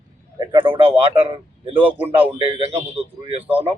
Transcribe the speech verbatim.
ఎక్కడ కూడా వాటర్ నిలవకుండా ఉండే విధంగా ముందు ప్రూవ్ చేస్తూ ఉన్నాం.